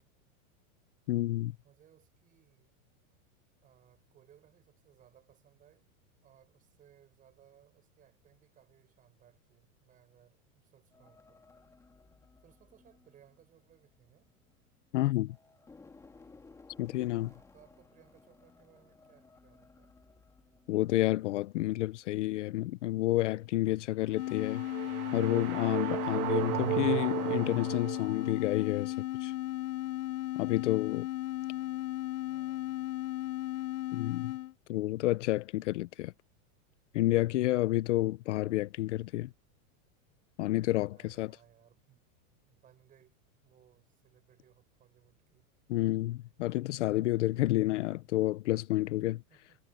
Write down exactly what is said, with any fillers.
हम्म। मुझे उसकी कोरियोग्राफी सबसे ज़्यादा पसंद आई, और उससे ज़्यादा उसकी एक्टिंग भी काफ़ी शानदार थी, मैं अगर सच कहूँ तो। फिर उसमें तो शायद प्रियंका चोपड़ा भी थी ना। हाँ हाँ, इसमें थी ना। हाँ, तो आपको प्रियंका चोपड़ा के बारे में क्या क्या लगता है? वो तो यार बहुत मतलब सही है, मतलब वो एक्टिंग भी अच्छा कर लेती है। और वो आ, आगे मतलब कि इंटरनेशनल सॉन्ग भी गाई है ऐसा कुछ अभी तो। हाँ। हम्म, तो वो तो अच्छा एक्टिंग कर लेती है यार। इंडिया की है अभी तो, बाहर भी एक्टिंग करती है, और नहीं तो रॉक के साथ। हाँ यार, बन गई वो सेलिब्रिटी ऑफ हॉलीवुड की। हम्म, और नहीं तो शादी भी उधर कर ली ना यार, तो प्लस पॉइंट हो गया।